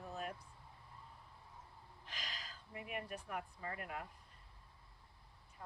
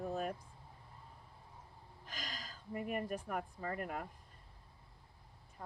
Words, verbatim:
the lips. Maybe I'm just not smart enough.